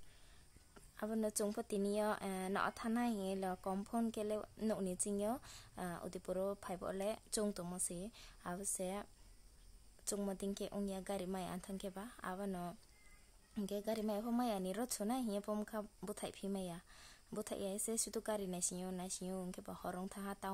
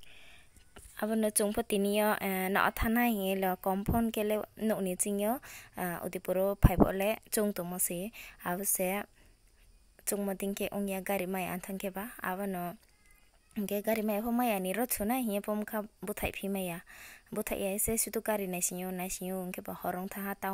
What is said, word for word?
à vẫn chung phát tin nhớ nọ thanh này nghe là compound cái lẽ nụ này chính nhớ ở đây pro phải bỏ lẽ chung tụi mình sẽ à vẫn sẽ chung mà tính cái ông nhà gari mai ăn thằng cái ba à vẫn nó cái gari mai hôm mai anh đi rót xuống này hiện hôm khắp bút thải phi mai à bút thải ấy sẽ suy tu gari này xíu này xíu cái bảo họ rong tha tao